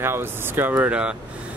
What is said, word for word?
How it was discovered, uh,